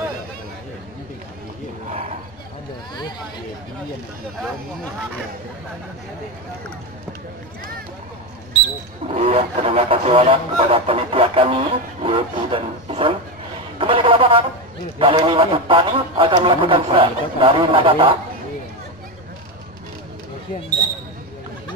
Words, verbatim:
Ya, terima kasih banyak kepada panitia kami, Yeti dan Isan. Kembali ke lapangan. Kali ini Mas Tani akan melakukan set dari Nagata.